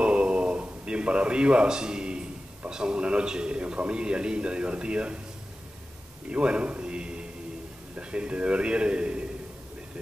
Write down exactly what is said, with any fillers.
Bien para arriba, así pasamos una noche en familia, linda, divertida. Y bueno, y la gente de Verdier